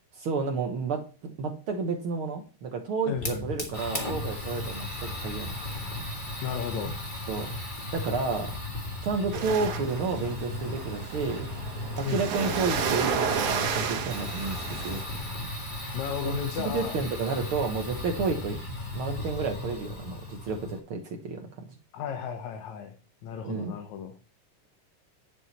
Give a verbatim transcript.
そう、でも、ば、全く別のもの。だから、トーイックが取れるから、トークが取れるとは全く限らない。なるほど。そう。だから、ちゃんとトーフルの勉強するべきだし、明らかにトーイックよりは絶対だと認識する。なるほどね。じゃあ、きゅうじゅってんとかなると、もう絶対トーイック満点ぐらい取れるような、もう実力絶対ついてるような感じ。はいはいはいはい。なるほどなるうん。ほど。